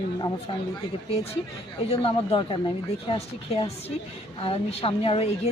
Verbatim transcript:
আমার ফ্যামিলি থেকে পেয়েছি, এই জন্য আমার দরকার নেই, আমি দেখে আসছি, খেয়ে আসছি, আর আমি সামনে আরও এগিয়ে